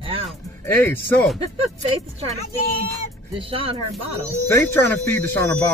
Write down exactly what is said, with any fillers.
Ow. Hey, so. Faith's trying to feed Deshawn her bottle. Faith's trying to feed Deshawn her bottle.